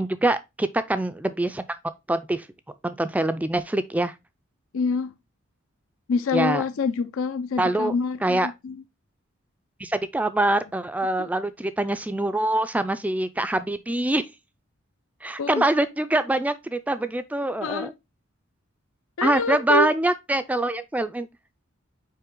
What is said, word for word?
juga kita kan lebih senang nonton T V, nonton film di Netflix ya. Iya. Bisa Ya, leluasa juga, bisa di lalu kamar kayak gitu. bisa di kamar, eh, eh, lalu ceritanya si Nurul sama si Kak Habibie. Kan Oh, ada juga banyak cerita begitu. eh, eh. ah, Ada tapi aku banyak deh kalau yang film in-